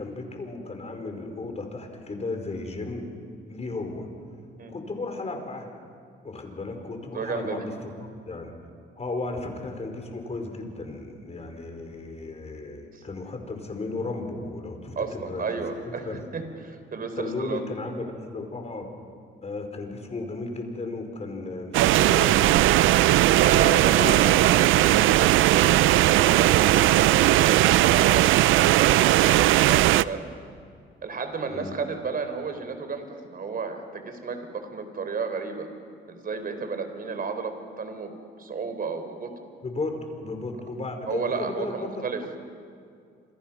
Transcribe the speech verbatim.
بيتهم كان عامل أوضة تحت كده زي جيم ليه هو. مم. كنت بروح ألعب معاه، واخد بالك، كنت ده بروح ألعب جامد معاه ده. باستمرار يعني. اه وعلى فكرة كان جسمه كويس جدا يعني، كانوا حتى مسمينه رامبو لو اصلا تفتكر ايوه. تفتكر سيلفستر كان بيقول لك ستالون. كان عامل أفلام اه آه، كان جسمه جميل جدا وكان آه، مسمينه رامبو. فعلا. لحد ما الناس خدت مم. بالها ان هو جيناته جامده، ان هو انت جسمك ضخم بطريقه غريبه، مش زي بقيه البني ادمين العضله بتنمو بصعوبه او ببطء. ببطء ببطء، وبعد هو لا، كده هو بقى كان برضه مختلف.